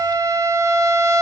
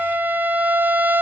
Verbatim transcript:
(no speech)